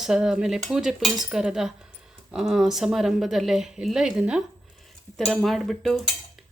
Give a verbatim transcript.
ಸ ಆಮೇಲೆ ಪೂಜೆ ಪುನಸ್ಕಾರದ ಸಮಾರಂಭದಲ್ಲೇ ಎಲ್ಲ ಇದನ್ನು ಈ ಥರ ಮಾಡಿಬಿಟ್ಟು